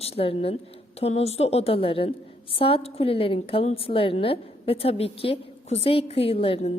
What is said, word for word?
ağaçlarının, tonozlu odaların, saat kulelerin kalıntılarını ve tabii ki kuzey kıyılarının